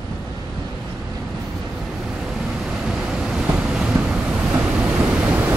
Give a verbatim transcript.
(no speech)